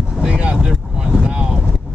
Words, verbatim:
They got different ones now.